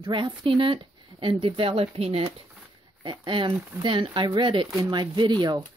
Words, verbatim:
drafting it and developing it, and then I read it in my video.